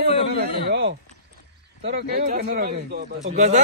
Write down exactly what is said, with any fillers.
No lo creo. Pero que no lo creo.